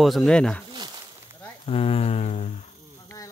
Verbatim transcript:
สำเร็จนะ